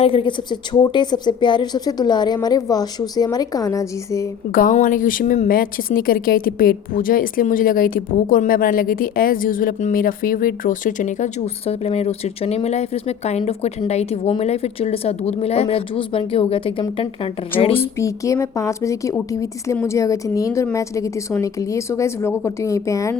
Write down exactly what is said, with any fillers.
हमारे घर के सबसे छोटे, सबसे प्यारे और सबसे दुलारे हमारे वाशु से, हमारे कान्हा जी से। गांव आने की खुशी में मैं अच्छे से नहीं करके आई थी पेट पूजा, इसलिए मुझे लगाई थी भूख और मैं बनाने लगी थी एज यूजुअल अपना मेरा फेवरेट रोस्टेड चने का जूस। सबसे पहले मैंने रोस्टेड चने मिलाए, फिर उसमें काइंड ऑफ कोई ठंडाई थी वो मिलाई, फिर चिल्ड सा दूध मिलाया। मेरा जूस बन के हो गया था एकदम टन टनाटर रेडी। पी के मैं पाँच बजे की उठी हुई थी, इसलिए मुझे आ गई थी नींद और मैं चली गई थी सोने के लिए। सो गाइस व्लॉग को करती हूँ यहीं पे एंड।